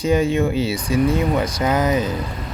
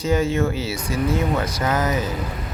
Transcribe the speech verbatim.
เซียวยูอีซินนี่หัวใจ